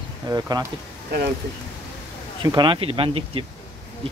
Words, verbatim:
Ee, karanfil. Karanfil. Şimdi karanfili ben diktim.